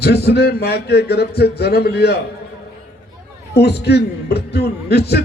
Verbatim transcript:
जिसने मां के गर्भ से जन्म लिया उसकी मृत्यु निश्चित